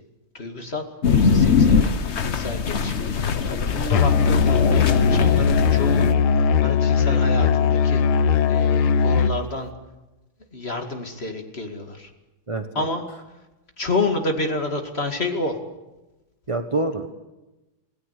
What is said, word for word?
duygusal yüzde seksen fiziksel gelişim. Toplumda baktığımda insanların çoğu hani cinsel hayatındaki e, konulardan yardım isteyerek geliyorlar. Evet. Ama çoğunu da bir arada tutan şey o. Ya doğru.